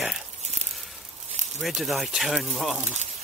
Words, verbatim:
Where did I turn wrong?